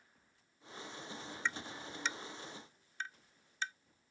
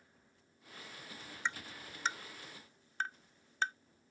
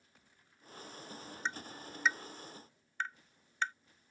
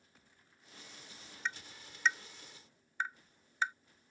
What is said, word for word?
(no speech)